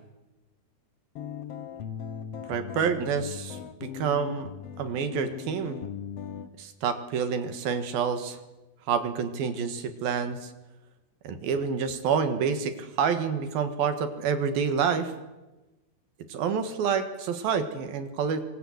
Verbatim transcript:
Preparedness become a major theme. Stockpiling essentials, having contingency plans, and even just knowing basic hygiene become part of everyday life. It's almost like society and